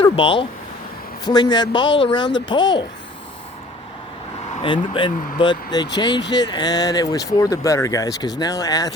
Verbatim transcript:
ball, fling that ball around the pole. And and but they changed it, and it was for the better, guys, because now athletes